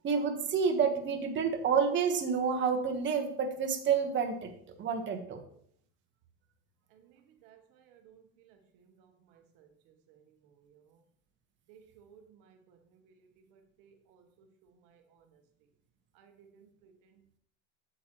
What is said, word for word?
We would see that we didn't always know how to live, but we still wanted, wanted to. And maybe that's why I don't feel ashamed of my searches anymore, you know. They showed my vulnerability, but they also show my honesty. I didn't pretend